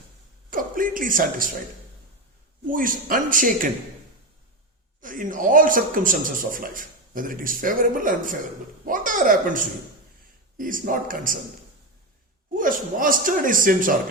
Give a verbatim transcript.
completely satisfied, who is unshaken in all circumstances of life, whether it is favorable or unfavorable. Whatever happens to him, he is not concerned. Who has mastered his sense organ.